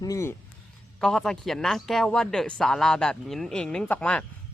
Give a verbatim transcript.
นี่ก็จะเขียนหน้าแก้วว่าเดอะศาลาแบบนี้นั่นเองเนื่องจากว่า